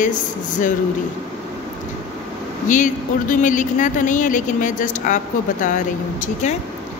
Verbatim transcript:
ज़रूरी। ये उर्दू में लिखना तो नहीं है, लेकिन मैं जस्ट आपको बता रही हूँ, ठीक है।